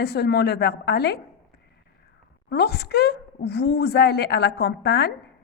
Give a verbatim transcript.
seulement le verbe aller. Lorsque vous allez à la campagne,